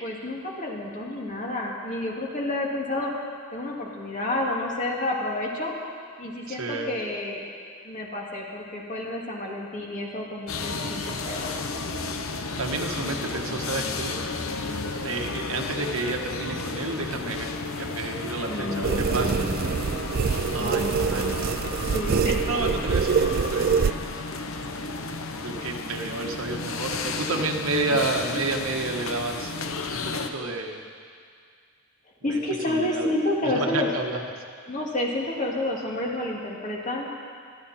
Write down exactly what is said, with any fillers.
Pues nunca preguntó ni nada, y yo creo que él debe haber pensado: "Tengo una oportunidad o no sé, déjala aprovecho", y sí siento Sí. que me pasé porque fue el de San Valentín y eso como que se sintió feo. También en su mente pensó: "¿Sabes qué? Eh, antes de que ella termine con él, déjame que me llame la atención lo que pasa". Ay, no manches. Sí, Sí. no, lo que hubiera sido fue el que debió haber sabido mejor. Pero tú también media, media, media le dabas un poquito de, Es de que, ¿sabes? credibilidad Siento que a a la veces manera que los hablabas. no sé, siento que a veces los hombres malinterpretan